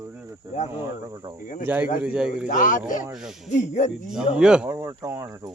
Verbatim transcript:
জয় গুরু জয় গুরু জয় গুরু।